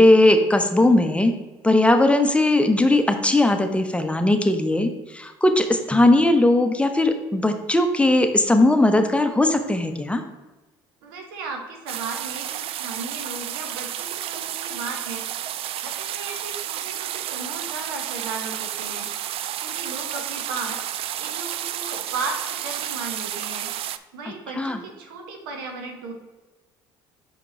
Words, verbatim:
ये कस्बों में पर्यावरण से जुड़ी अच्छी आदतें फैलाने के लिए कुछ स्थानीय लोग या फिर बच्चों के समूह मददगार हो सकते हैं क्या? तो वैसे आपके सवाल में जो स्थानीय लोग या बच्चों के समूह की बात है, असल में ऐसे जो छोटे छोटे समूह ज्यादा असरदार होते हैं, क्योंकि लोग अपने पास इन लोगों को पास जैसे मान लेते हैं। वहीं अच्छा। बच्चों की छोटी पर्यावरण